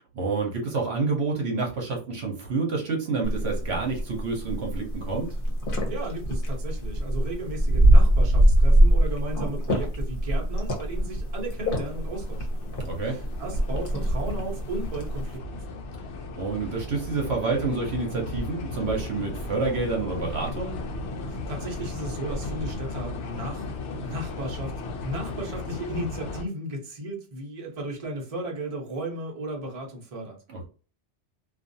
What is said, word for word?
Und gibt es auch Angebote, die Nachbarschaften schon früh unterstützen, damit es erst gar nicht zu größeren Konflikten kommt? Ja, gibt es tatsächlich. Also regelmäßige Nachbarschaftstreffen oder gemeinsame Projekte wie Gärtnern, bei denen sich alle kennenlernen und austauschen. Okay. Das baut Vertrauen auf und beugt Konflikten vor. Und unterstützt diese Verwaltung solche Initiativen, zum Beispiel mit Fördergeldern oder Beratung? Tatsächlich ist es so, dass viele Städter nach Nachbarschaft, nachbarschaftliche Initiativen gezielt wie etwa durch kleine Fördergelder, Räume oder Beratung fördert.